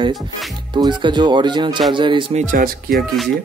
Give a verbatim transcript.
तो इसका जो ओरिजिनल चार्जर इसमें ही चार्ज किया कीजिए।